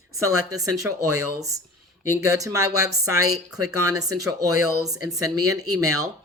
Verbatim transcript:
select essential oils. You can go to my website, click on essential oils, and send me an email.